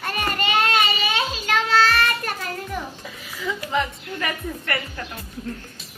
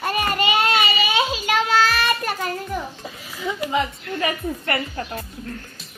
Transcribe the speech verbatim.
अरे अरे अरे हिलो मत, लगाने दो। बस पूरा सस्पेंस खत्म।